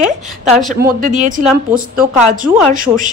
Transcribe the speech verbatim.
তার মধ্যে দিয়েছিলাম পোস্ত, কাজু আর সর্ষে